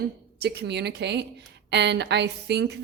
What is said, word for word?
to communicate. And I think